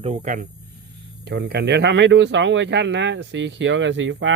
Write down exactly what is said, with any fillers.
ดูกันชนกันเดี๋ยวทำให้ดูสองเวอร์ชันนะสีเขียวกับสีฟ้า